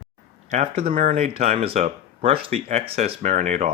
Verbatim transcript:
After the marinade time is up, brush the excess marinade off.